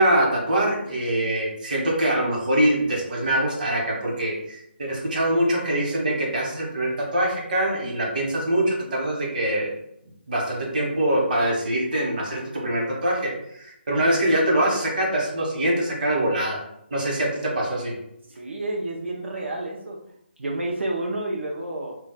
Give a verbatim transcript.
a tatuar, eh, siento que a lo mejor y después me va a gustar acá, porque he escuchado mucho que dicen de que te haces el primer tatuaje acá y la piensas mucho, te tardas de que bastante tiempo para decidirte en hacerte tu primer tatuaje, pero una vez que ya te lo haces acá, te haces los siguientes acá de volada. No sé si a ti te pasó así. Sí, eh, y es bien real eso. Yo me hice uno y luego